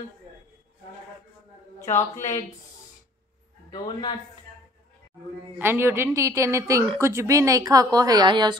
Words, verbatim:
chocolates, donut, and you didn't eat anything. कुछ भी नहीं खा को है या